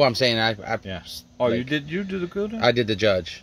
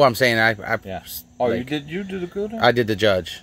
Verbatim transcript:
Well, I'm saying I. I yeah. Oh, like, you did. You did a good one? I did the judge.